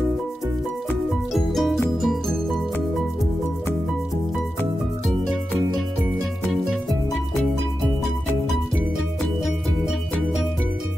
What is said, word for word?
(no speech)